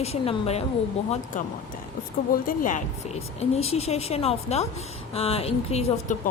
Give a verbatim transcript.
Initiation number है वो बहुत कम होता है, उसको बोलते हैं lag phase. Initiation of the increase of the